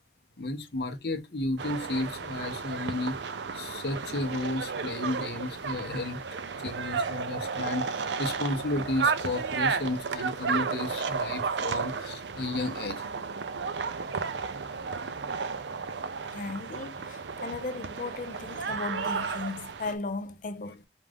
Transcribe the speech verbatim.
Means market using seeds has uh, many such roles. Playing games uh, help children understand responsibilities, cooperations, and communities life from a young age. And the another important thing about the games I long ago.